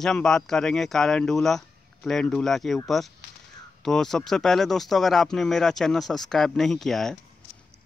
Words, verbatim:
आज हम बात करेंगे कैलेंडुला कैलेंडुला के ऊपर। तो सबसे पहले दोस्तों, अगर आपने मेरा चैनल सब्सक्राइब नहीं किया है